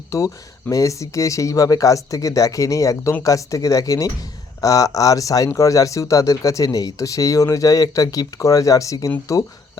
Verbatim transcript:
কিন্তু মেসিকে সেইভাবে কাছ থেকে দেখেনি, একদম কাছ থেকে দেখেনি, আর সাইন করা জার্সিও তাদের কাছে নেই। তো সেই অনুযায়ী একটা গিফট করা জার্সি কিন্তু